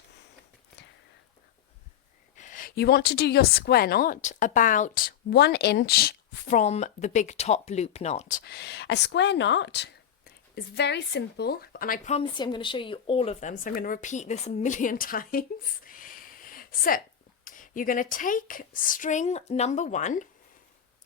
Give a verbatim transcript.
You want to do your square knot about one inch from the big top loop knot. A square knot is very simple, and I promise you I'm going to show you all of them, so I'm going to repeat this a million times. So you're going to take string number one,